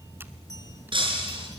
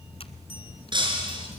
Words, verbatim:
(no speech)